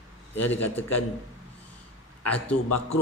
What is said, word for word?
Ya, dikatakan itu makruh